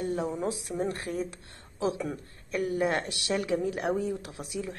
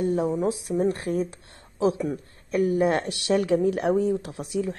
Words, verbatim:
ونص من خيط قطن. الشال جميل قوي وتفاصيله